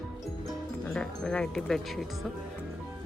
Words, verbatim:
നല്ല വെറൈറ്റി ബെഡ്ഷീറ്റ്സും